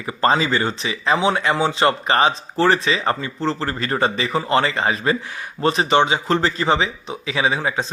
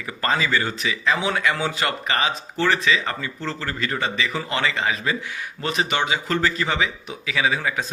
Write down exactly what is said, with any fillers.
থেকে পানি বের হচ্ছে, এমন এমন সব কাজ করেছে। আপনি পুরোপুরি ভিডিওটা দেখুন, অনেক আসবেন। বলছে দরজা খুলবে কিভাবে, তো এখানে দেখুন একটা